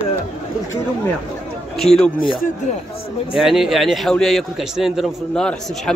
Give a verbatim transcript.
الكيلو ب مية. كيلو ب مية. يعني يعني حاولي ياكلك عشرين درهم في النهار، حسب شحال